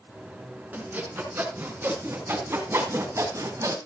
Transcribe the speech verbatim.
(no speech)